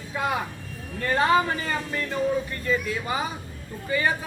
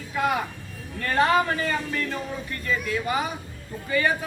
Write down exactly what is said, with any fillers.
का निळा म्हणे आम्ही न ओळखीचे देवा तुकयच